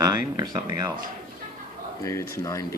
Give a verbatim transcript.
Nine or something else? Maybe it's nine B.